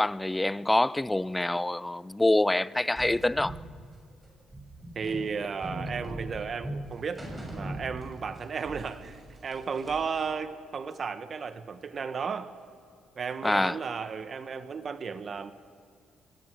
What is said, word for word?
Anh thì em có cái nguồn nào mua mà em thấy cảm thấy uy tín không? Thì uh, em bây giờ em cũng không biết, mà em bản thân em là em không có không có xài mấy cái loại thực phẩm chức năng đó. Em à. vẫn là ừ, em em vẫn quan điểm là